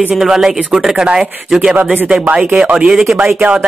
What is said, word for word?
Single वाला एक scooter खड़ा है जो कि अब आप देख सकते हैं बाइक है। और ये देखिए बाइक क्या होता है